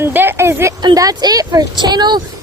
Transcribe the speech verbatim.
And there is it, and that's it for channel